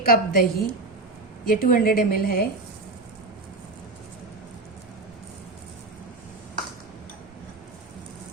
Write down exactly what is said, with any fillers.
Cup दही, ये two hundred M L है।